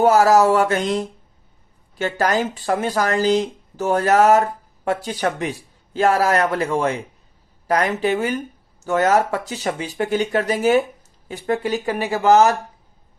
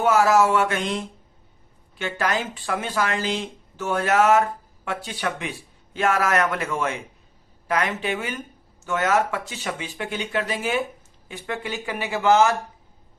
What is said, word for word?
तो आ रहा होगा कहीं कि टाइम समय सारणी दो हज़ार पच्चीस छब्बीस, ये आ रहा है यहाँ पर लिखा हुआ है टाइम टेबल दो हज़ार पच्चीस छब्बीस पे क्लिक कर देंगे। इस पे क्लिक करने के बाद